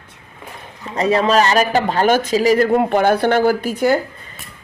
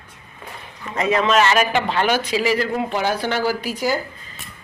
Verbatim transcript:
আজ আমার আর একটা ভালো ছেলে যেরকম পড়াশোনা করতেছে